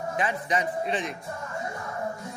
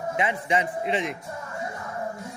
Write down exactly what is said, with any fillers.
dance dance ఇడది